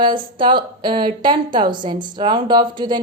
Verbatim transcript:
ten thousands. Round off to the